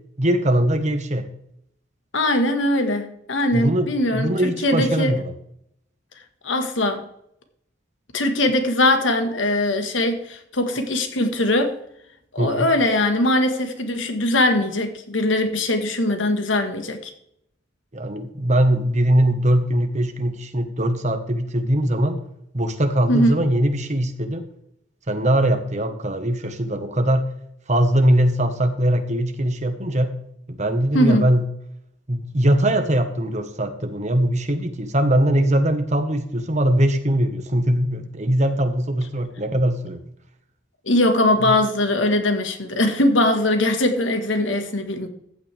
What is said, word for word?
Geri kalanı da gevşe. Aynen öyle. Yani Bunu, bilmiyorum bunu hiç Türkiye'deki başaramadım. asla. Türkiye'deki zaten e, şey toksik iş kültürü Hı o hı. öyle yani maalesef ki düş- düzelmeyecek. Birileri bir şey düşünmeden düzelmeyecek. Yani ben birinin dört günlük, beş günlük işini dört saatte bitirdiğim zaman, boşta Hı kaldığım hı. zaman yeni bir şey istedim. Sen ne ara yaptı ya bu kadar deyip şaşırdılar. O kadar fazla millet safsaklayarak geviç geliş yapınca e, ben Hı dedim ya, hı. ben yata yata yaptım dört saatte bunu ya. Bu bir şey değil ki. Sen benden Excel'den bir tablo istiyorsun, bana beş gün veriyorsun dedim. Excel tablosu oluşturmak ne kadar sürüyor? Yok ama bazıları öyle deme şimdi. Bazıları gerçekten Excel'in E'sini bilmiyor.